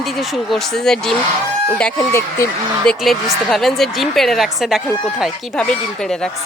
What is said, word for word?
দিতে শুরু করছে যে ডিম দেখেন, দেখতে দেখলে বুঝতে পারবেন যে ডিম পেড়ে রাখছে। দেখেন কোথায় কিভাবে ডিম পেড়ে রাখছে।